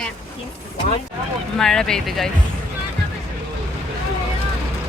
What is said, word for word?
മഴ പെയ്ത് ഗൈസ്.